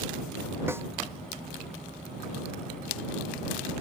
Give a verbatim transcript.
(no speech)